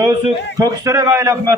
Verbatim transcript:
Özü köksere gaylak